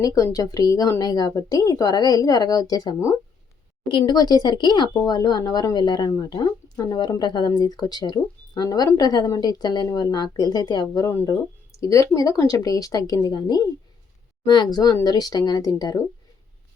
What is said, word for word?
కొంచెం ఫ్రీగా ఉన్నాయి కాబట్టి త్వరగా వెళ్ళి త్వరగా వచ్చేసాము. ఇంక ఇంటికి వచ్చేసరికి అప్పు వాళ్ళు అన్నవరం వెళ్ళారనమాట. అన్నవరం ప్రసాదం తీసుకొచ్చారు. అన్నవరం ప్రసాదం అంటే ఇష్టం లేని వాళ్ళు నాకు తెలిసి అయితే ఎవ్వరూ ఉండరు. ఇదివరకు మీద కొంచెం టేస్ట్ తగ్గింది కానీ మ్యాక్సిమం అందరూ ఇష్టంగానే తింటారు.